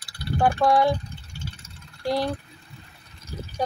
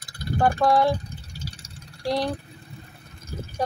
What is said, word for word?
purple, pink